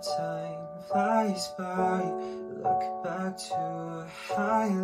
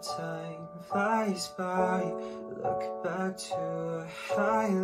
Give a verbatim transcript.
Time flies by, look back to a high